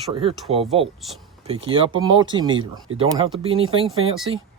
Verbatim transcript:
right here, twelve volts. Pick you up a multimeter. It don't have to be anything fancy.